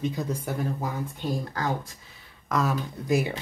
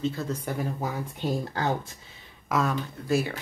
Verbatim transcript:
because the Seven of Wands came out um, there.